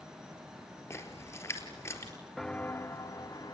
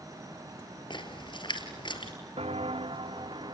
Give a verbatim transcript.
(no speech)